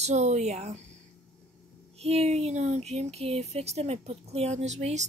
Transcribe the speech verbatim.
So yeah, here, you know, G M K fixed him. I put clay on his waist.